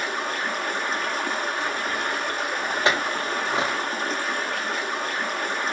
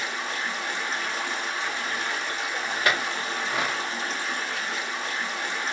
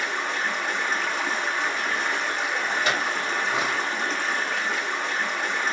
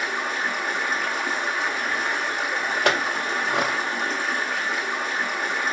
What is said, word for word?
(no speech)